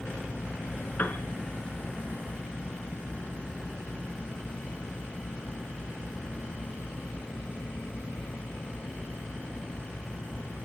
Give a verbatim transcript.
(no speech)